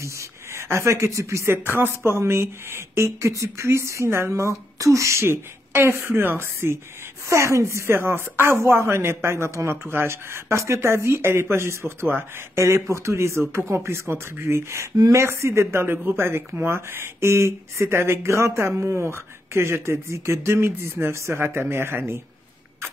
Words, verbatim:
vie, afin que tu puisses être transformé et que tu puisses finalement toucher, influencer, faire une différence, avoir un impact dans ton entourage. Parce que ta vie, elle n'est pas juste pour toi, elle est pour tous les autres, pour qu'on puisse contribuer. Merci d'être dans le groupe avec moi et c'est avec grand amour que je te dis que deux mille dix-neuf sera ta meilleure année.